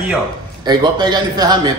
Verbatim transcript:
Aqui, ó. É igual pegar de ferramenta.